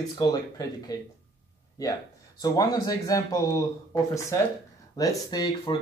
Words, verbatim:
It's called like predicate. Yeah. So one of the example of a set, let's take for